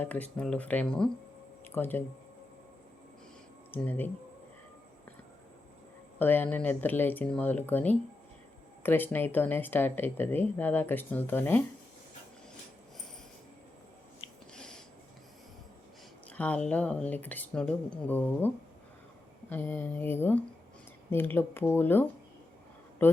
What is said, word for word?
కృష్ణుల frame కొంచెం చిన్నది. ఉదయాన్నే నిద్ర లేచింది మొదలుకొని కృష్ణయ్యతోనే స్టార్ట్ అవుతుంది, రాధాకృష్ణులతోనే. హాల్లో ఓన్లీ కృష్ణుడు, గోవు. ఇదిగో దీంట్లో పూలు